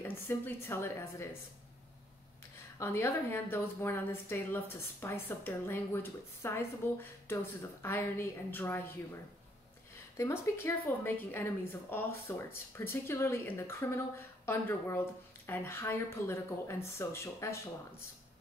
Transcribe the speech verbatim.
and simply tell it as it is. On the other hand, those born on this day love to spice up their language with sizable doses of irony and dry humor. They must be careful of making enemies of all sorts, particularly in the criminal underworld and higher political and social echelons.